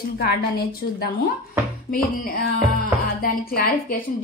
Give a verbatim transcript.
Card అనేది చూద్దాము. మీ దాని క్లారిఫికేషన్